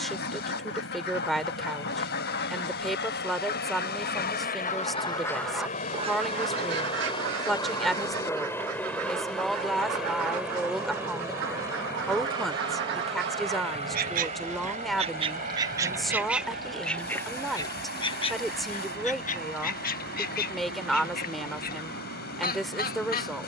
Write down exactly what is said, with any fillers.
shifted to the figure by the couch, and the paper fluttered suddenly from his fingers to the desk. Carling was green, clutching at his throat. A small glass vial rolled upon the curtain. All at once he cast his eyes towards a long avenue and saw at the end a light, but it seemed a great way off. He could make an honest man of him, and this is the result.